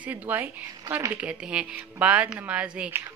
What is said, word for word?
से दुआए कर्ब कहते हैं। बाद नमाज